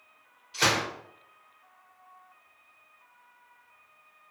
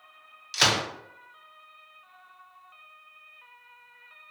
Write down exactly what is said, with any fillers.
(no speech)